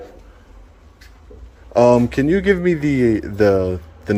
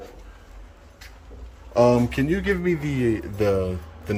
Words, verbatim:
Um, can you give me the the the